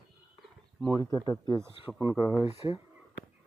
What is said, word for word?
মরিচাটা পেঁয়াজ রোপণ করা হয়েছে।